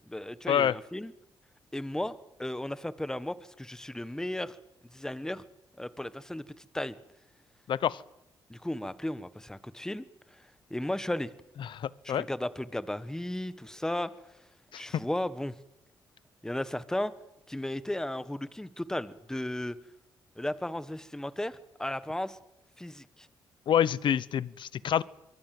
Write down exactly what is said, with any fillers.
Bah, tu vois, il y a eu un Ouais. film. Et moi, euh, on a fait appel à moi parce que je suis le meilleur designer euh, pour les personnes de petite taille. D'accord. Du coup, on m'a appelé, on m'a passé un coup de fil. Et moi, je suis allé. Je Ouais. regarde un peu le gabarit, tout ça. Je vois, bon, il y en a certains qui méritaient un relooking total. De l'apparence vestimentaire à l'apparence physique. Ouais, ils étaient, ils étaient, ils étaient crado.